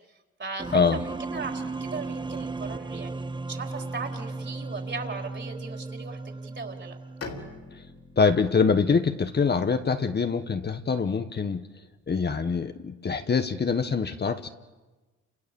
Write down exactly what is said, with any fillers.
فخايفة من آه. كده عشان كده يمكن القرار يعني مش عارفة أستعجل فيه وأبيع العربية دي وأشتري واحدة جديدة والّا لأ. طيب أنتِ لمّا بييجي لِك التفكير العربية بتاعتِك دي ممكن تحصل وممكن يعني تحتاسي كده مثلًا مش هتعرفي ت